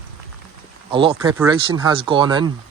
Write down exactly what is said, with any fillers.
A lot of preparation has gone in